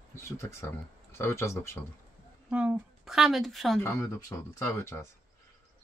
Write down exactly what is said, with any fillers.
Jeszcze tak samo. Cały czas do przodu. No, pchamy do przodu. Pchamy do przodu, cały czas.